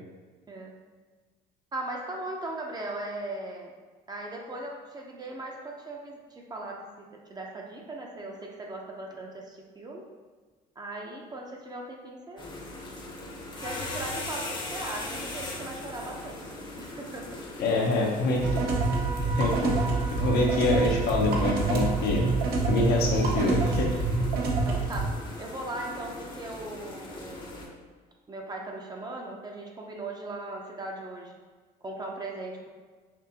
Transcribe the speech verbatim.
É. Ah, mas tá bom então, Gabriel. É... Aí depois eu te liguei mais pra te, avis- te falar, desse, te dar essa dica, né? Eu sei que você gosta bastante de assistir filme. Aí, quando você tiver um tempinho, você, você assiste lá e fala o que você acha. Eu sei que você vai chorar bastante. É, é, realmente. Vou ver aqui, a gente fala depois como que a minha reação do filme. Tá. Eu vou lá então, porque o meu pai tá me chamando, que a gente combinou de ir lá na cidade hoje comprar um presente